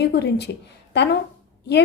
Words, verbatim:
గురించి తను ఏ